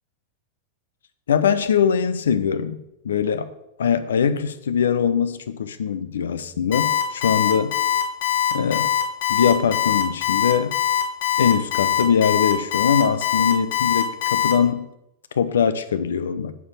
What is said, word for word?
Ya ben şey olayını seviyorum. Böyle aya- ayaküstü bir yer olması çok hoşuma gidiyor aslında. Şu anda e, bir apartmanın içinde en üst katta bir yerde yaşıyorum ama aslında niyetim direkt kapıdan toprağa çıkabiliyor olmak.